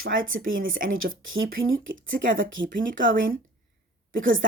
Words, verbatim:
try to be in this energy of keeping you together, keeping you going, because